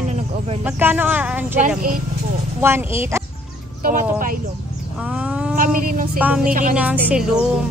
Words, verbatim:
Ano nag-overload? Magkano ah, Angela? one eight po. one eight? Tomato oh. Pylon. Ah, family ng silong. Family ng silong.